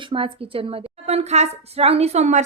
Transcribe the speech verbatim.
सुषमाज kitchen मध्ये आपण खास श्रावणी सोमवार